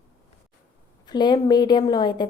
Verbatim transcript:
flame మీడియంలో అయితే